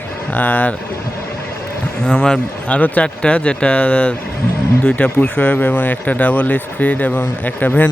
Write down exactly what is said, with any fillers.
আর আমার আরও চারটা, যেটা দুইটা পুশ ওয়েভ এবং একটা ডাবল স্পিড এবং একটা ভেন